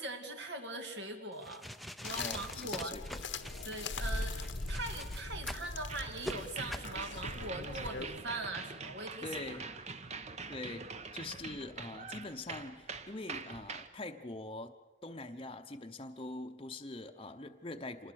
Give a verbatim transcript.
喜欢吃泰国的水果，然后芒果，对，呃，泰泰餐的话也有像什么芒果糯米饭啊什么，我也挺喜欢。对，对，就是呃，基本上因为啊、呃，泰国、东南亚基本上都都是啊、呃、热热带国